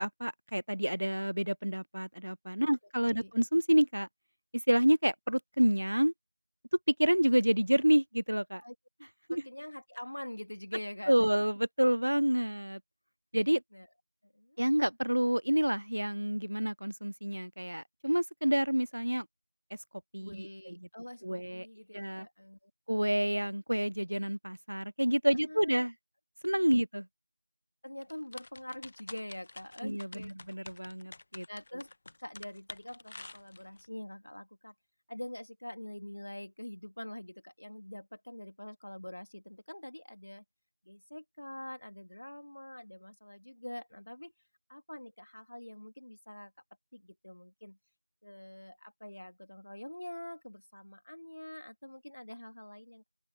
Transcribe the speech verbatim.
apa, kayak tadi ada beda pendapat, ada apa. Nah, kalau udah Oke. konsumsi nih, Kak, istilahnya kayak perut kenyang, itu pikiran juga jadi jernih gitu loh, Kak. Oh, jadi perut kenyang hati aman gitu juga ya, Kak? Betul, betul banget. Jadi, Nah mhm. ya nggak perlu inilah yang gimana konsumsinya, kayak cuma sekedar misalnya es kopi kayak Kue, gitu, oh es kopi kue gitu ya, iya, heeh. kue yang kue jajanan pasar, kayak gitu aja tuh udah Ah. seneng gitu. Ternyata berpengaruh juga ya, Kak, Iya, oke. bener bener banget Nah gitu. terus, Kak, dari tadi kan proses kolaborasi yang Kakak lakukan, ada nggak sih, Kak, nilai-nilai kehidupan lah gitu, Kak, yang didapatkan dari proses kolaborasi? Tentu kan tadi ada gesekan, ada drama, ada masalah juga. Nah tapi apa nih, Kak, hal-hal yang mungkin bisa Kakak petik gitu mungkin, ke apa ya, gotong royongnya, kebersamaannya, atau mungkin ada hal-hal lain yang